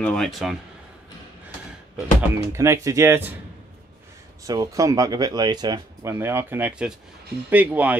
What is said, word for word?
the lights on, but they haven't been connected yet, so we'll come back a bit later when they are connected. Big wide